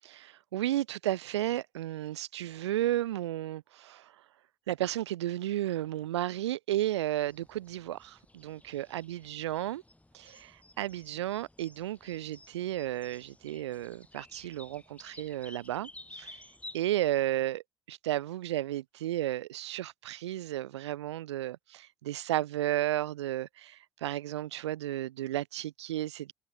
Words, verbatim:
Oui, tout à fait. Mmh, si tu veux, mon la personne qui est devenue, heu, mon mari est, heu, de Côte d'Ivoire, donc heu, Abidjan Abidjan et donc heu, j'étais, heu, j'étais, heu, partie le rencontrer, heu, là-bas et heu, je t'avoue que j'avais été, heu, surprise vraiment de des saveurs, de par exemple, tu vois, de de l'attiéké, c'est